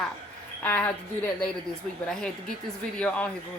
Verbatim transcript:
I'll have to do that later this week, but I had to get this video on here.